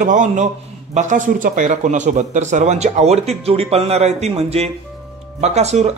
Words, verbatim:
भावांनो, बकासूरचा पैरा कोणासोबत? तर सर्वांची आवडतीच जोडी पळणार आहे ती म्हणजे बकासूर